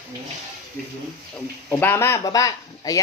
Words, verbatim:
Obama, baba. Ayan.